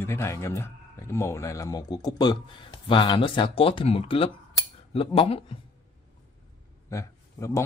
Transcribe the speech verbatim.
như thế này anh em nhé. Cái màu này là màu của copper và nó sẽ có thêm một cái lớp lớp bóng đây, lớp bóng